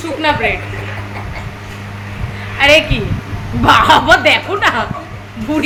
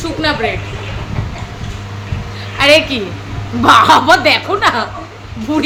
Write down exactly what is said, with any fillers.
শুকনা ব্রেড। আরে কি বাবা দেখো না